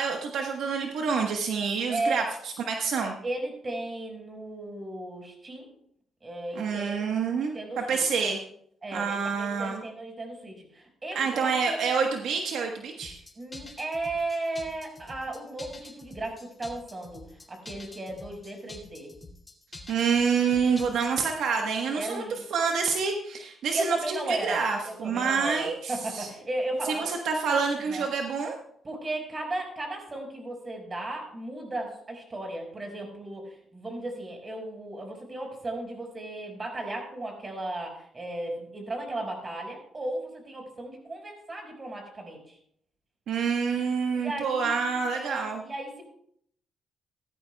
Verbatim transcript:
Tu tá jogando ali por onde, assim? E os é, gráficos, como é que são? Ele tem no Steam, é, hum, Nintendo pra Switch. P C. É, ah. Tem no Nintendo Switch. E ah, então é, é oito bit? É oito bit? É a, o novo tipo de gráfico que tá lançando. Aquele que é dois D, três D. Hum, vou dar uma sacada, hein? Eu não é, sou muito fã desse... Desse novo tipo de gráfico, mas eu, eu se você tá falando que o jogo é bom... Porque cada, cada ação que você dá muda a história. Por exemplo, vamos dizer assim, eu, você tem a opção de você batalhar com aquela... É, entrar naquela batalha, ou você tem a opção de conversar diplomaticamente. Hum, aí, pô, ah, legal. E aí se